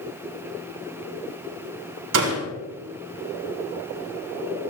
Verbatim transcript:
(no speech)